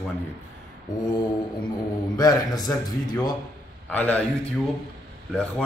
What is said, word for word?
وامبارح نزلت فيديو على يوتيوب لاخوان